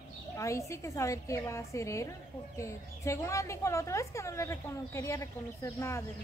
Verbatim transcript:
Ahí sí que saber qué va a hacer él, porque según él dijo la otra vez que no le recono quería reconocer nada del